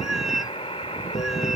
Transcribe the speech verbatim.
(no speech)